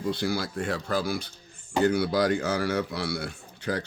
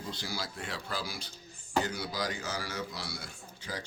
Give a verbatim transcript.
People seem like they have problems getting the body on and up on the track